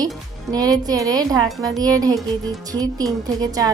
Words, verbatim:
নেড়ে চেড়ে ঢাকনা দিয়ে ঢেকে দিচ্ছি তিন থেকে চার